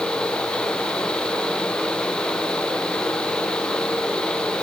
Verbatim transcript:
(no speech)